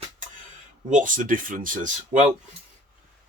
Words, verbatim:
What's the differences? Well,